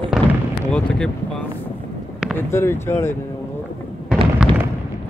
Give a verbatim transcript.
ਉਹ ਤੱਕ ਇਧਰ ਵੀ ਝਾੜੇ ਨੇ ਹੁਣ